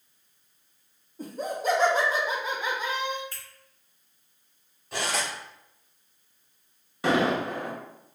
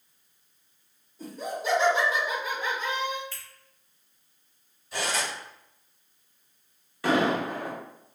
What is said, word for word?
(no speech)